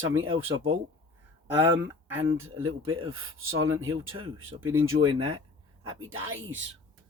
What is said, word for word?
something else I bought, um, and a little bit of Silent Hill two. So I've been enjoying that. Happy days.